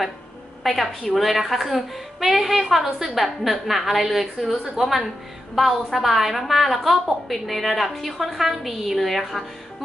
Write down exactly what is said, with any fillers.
แบบไปกับผิวเลยนะคะคือไม่ได้ให้ความรู้สึกแบบเหนอะหนาอะไรเลยคือรู้สึกว่ามันเบาสบายมากๆแล้วก็ปกปิดในระดับที่ค่อนข้างดีเลยนะคะ